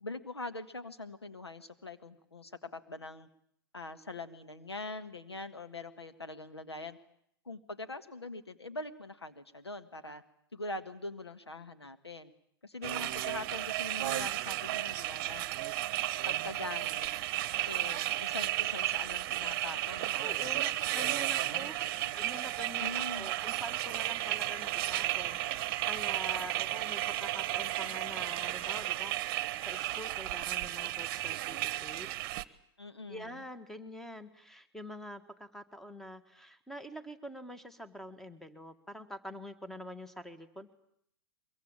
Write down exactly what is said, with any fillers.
balik mo kaagad siya kung saan mo kinuha yung suklay, kung kung sa tapat ba ng, ah, salaminan niyan, ganyan or meron kayo talagang lagayan. Kung pagkatapos mong gamitin, eh, balik mo na kaagad siya do'n para siguradong do'n mo lang siya hahanapin. Kasi may mga pagkakataon kasi na minsan sabi ko kanina na pagkagamit, eh, minsan isang saan lang tinatapon. Oo, ganyan ako. Ganyan na ganyan ako. Kung saan ko na lang talaga naitapon. Kaya, oo, may pagkakataon pa nga na, halimbawa, di ba, sa school, kailangan yung mga birth certificate. Mm. Yan, ganyan. Yung mga pagkakataon na nailagay ko naman siya sa brown envelope, parang tatanungin ko na naman yung sarili ko